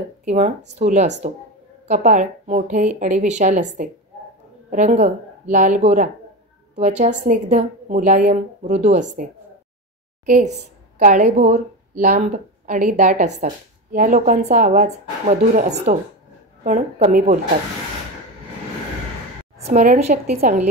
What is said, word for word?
किंवा स्थूल असतो. कपाळ मोठे आणि विशाल असते. रंग लाल गोरा. त्वचा स्निग्ध, मुलायम, मृदू असते. केस काळेभोर, लांब आणि दाट असतात. या लोकांचा आवाज मधुर असतो पण कमी बोलतात. स्मरणशक्ती चांगली